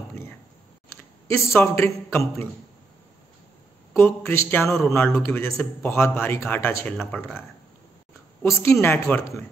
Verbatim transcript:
Company है। इस soft drink company को क्रिस्टियानो रोनाल्डो की वजह से बहुत भारी घाटा झेलना पड़ रहा है। उसकी नेटवर्थ में